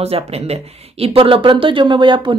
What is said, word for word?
de aprender. Y por lo pronto yo me voy a poner